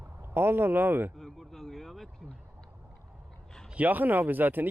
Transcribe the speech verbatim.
Allah Allah abi. Burada kıyamet gibi. Yakın abi zaten.